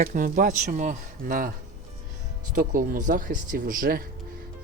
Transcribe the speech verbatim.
Як ми бачимо, на стоковому захисті вже